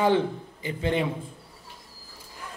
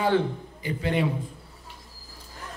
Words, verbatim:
Esperemos.